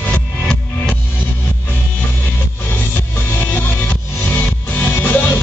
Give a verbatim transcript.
(no speech)